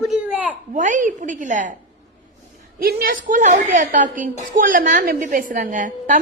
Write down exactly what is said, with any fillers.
Why பிடிக்கல? In your school, how they are talking? School la ma'am எப்படி பேசுறாங்க?